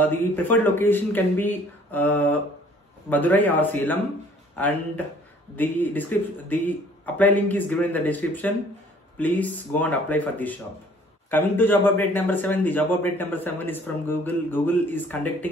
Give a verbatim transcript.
Uh, the preferred location can be uh, Madurai or Salem, and the description, the apply link is given in the description. Please go and apply for this job. Coming to job update number seven, the job update number seven is from Google. Google is conducting